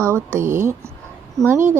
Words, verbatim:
பௌத்தை மனித